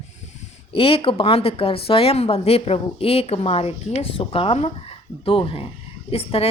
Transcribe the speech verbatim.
एक बांध कर स्वयं बंधे प्रभु, एक मारे किए सुकाम दो हैं। इस तरह